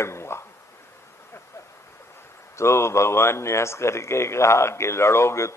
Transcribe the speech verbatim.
लूंगा। तो भगवान ने हंस करके कहा कि लड़ोगे